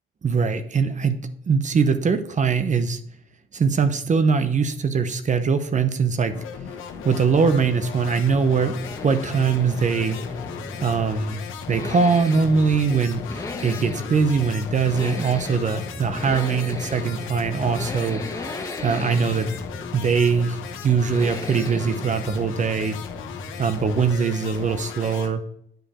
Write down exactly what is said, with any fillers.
Right. And I d- see the third client is since I'm still not used to their schedule, for instance, like with the lower maintenance one, I know where what times they um they call normally when it gets busy, when it doesn't. Also the the higher maintenance second client also uh, I know that they usually are pretty busy throughout the whole day. Um, but Wednesdays is a little slower.